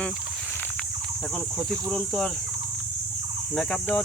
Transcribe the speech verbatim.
এখন ক্ষতিপূরণ তো আর মেকআপ দেওয়া